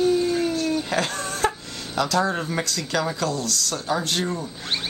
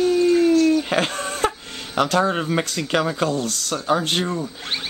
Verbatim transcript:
I'm tired of mixing chemicals, aren't you?